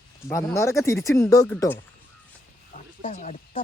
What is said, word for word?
വന്നവരൊക്കെ തിരിച്ചുണ്ടോ കിട്ടോ അടുത്ത